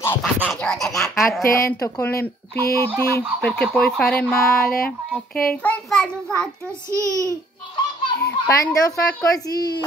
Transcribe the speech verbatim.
Attento con i piedi perché puoi fare male, ok? Poi quando fatto sì. Quando fa così.